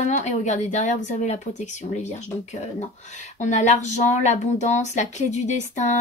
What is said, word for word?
Et regardez derrière, vous avez la protection, les vierges. Donc euh, non, on a l'argent, l'abondance, la clé du destin.